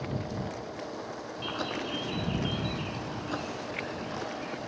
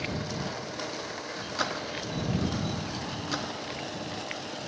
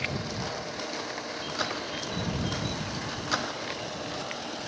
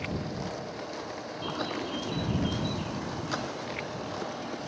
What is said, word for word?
(no speech)